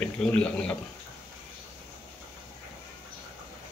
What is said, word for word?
เป็นเหลืองๆนะครับ